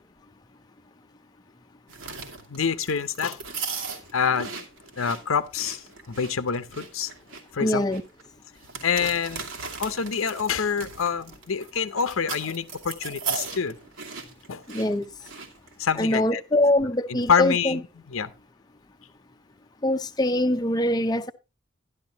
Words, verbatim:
Do you experience that? Uh, uh, crops, vegetable and fruits, for example. Yes. And also they are offer uh, they can offer a unique opportunities too. Yes. Something And like that. also the In people who, farming, yeah. who stay in rural areas